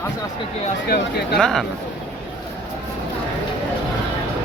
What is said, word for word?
না না